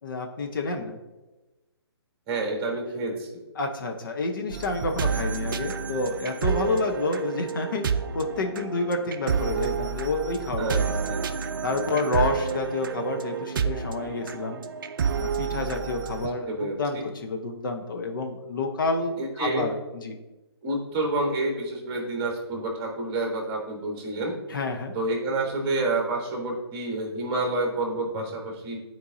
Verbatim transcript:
আ আপনি চেনেন? হ্যাঁ, এটা আমি খেয়েছি। আচ্ছা, আচ্ছা। এই জিনিসটা আমি কখনো খাইনি আগে। তো এত ভালো লাগলো যে আমি প্রত্যেকদিন দুই বার তিন বার করে যাইতাম যে ও ওই খাওয়ার জন্য। আচ্ছা। তারপর রস জাতীয় খাবার যেহেতু শীতের সময়ে গেছিলাম। আ পিঠা জাতীয় খাবার বুঝতে পেরেছি। দুর্দান্ত ছিল, দুর্দান্ত এবং লোকাল এই যে খাবার জি। উত্তরবঙ্গে বিশেষ করে দিনাজপুর বা ঠাকুরগাঁওয়ের কথা আপনি বলছিলেন। হ্যাঁ, হ্যাঁ। তো এখানে আসলে আ পার্শ্ববর্তী হিমালয় পর্বত পাশাপাশি